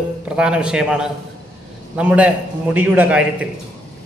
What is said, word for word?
പ്രധാന വിഷയമാണ് നമ്മുടെ മുടിയുടെ കാര്യത്തിൽ